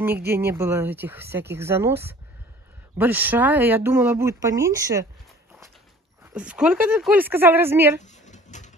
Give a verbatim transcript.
Нигде не было этих всяких занос. Большая. Я думала, будет поменьше. Сколько ты, Коль, сказал размер?